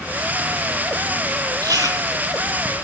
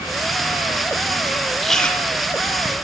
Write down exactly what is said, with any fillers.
(no speech)